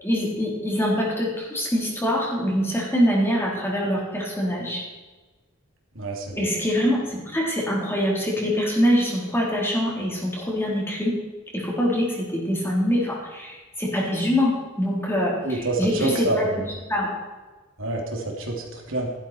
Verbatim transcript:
Ils ils ils impactent tous l'histoire d'une certaine manière à travers leurs personnages. Ouais, c'est Et vrai. ce qui est vraiment c'est pour ça que c'est incroyable, c'est que les personnages, ils sont trop attachants et ils sont trop bien écrits. Il faut pas oublier que c'est des dessins animés, enfin, c'est pas des humains. Donc, heu, Oui, toi, ça te j'ai vu choque ces ça. Ouais, toi, ça te choque ces trucs-là.